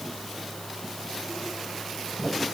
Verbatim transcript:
(no speech)